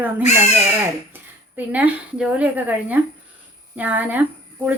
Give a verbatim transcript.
വന്നില്ല വേറെ ആരും. പിന്നെ ജോലിയൊക്കെ കഴിഞ്ഞ് ഞാൻ കുളി